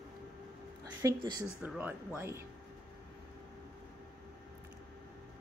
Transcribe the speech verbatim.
I think this is the right way.